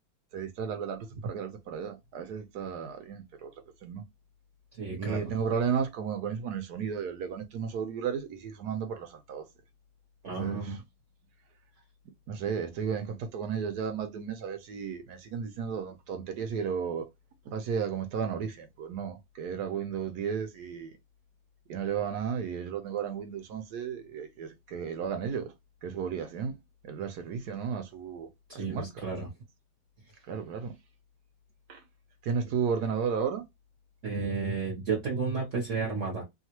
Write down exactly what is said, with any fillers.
te distrae las, las luces para acá, las luces para allá. A veces está bien, pero otras veces no. Sí, y claro. Tengo problemas como con eso, con el sonido. Yo le conecto unos auriculares y sigue sonando por los altavoces. Entonces, ah. no sé, estoy en contacto con ellos ya más de un mes a ver si me siguen diciendo tonterías y que lo pase a como estaba en origen. Pues no, que era Windows diez y, y no llevaba nada, y yo lo tengo ahora en Windows once, y que, que lo hagan ellos, que es su obligación, es dar servicio, ¿no? A su, a sí, su marca. Claro. Claro, claro. ¿Tienes tu ordenador ahora? Eh, yo tengo una P C armada.